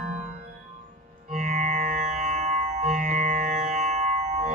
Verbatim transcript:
(no speech)